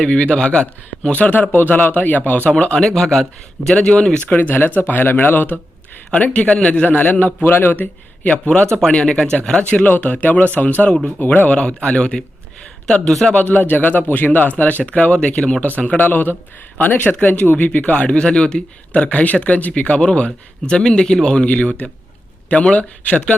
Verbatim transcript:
विविध भागात मुसळधार पाऊस झाला होता। या पावसामुळे अनेक भागात जनजीवन विस्कळीत झाल्याचं पाहायला मिळालं होतं। अनेक ठिकाणी नदीच्या नाल्यांना पूर आले होते। या पुराचं पाणी अनेकांच्या घरात शिरलं होतं, त्यामुळे संसार उघड्यावर आले होते। तर दुसऱ्या बाजूला जगाचा पोशिंदा असणाऱ्या शेतकऱ्यावर देखील मोठं संकट आलं होतं। अनेक शेतकऱ्यांची उभी पिकं आडवी झाली होती, तर काही शेतकऱ्यांची पिकाबरोबर जमीन देखील वाहून गेली होती। त्यामुळे शेतकऱ्यांना